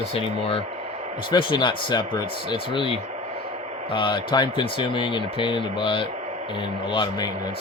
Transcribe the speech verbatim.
this anymore, especially not separates. It's really uh, time consuming and a pain in the butt and a lot of maintenance.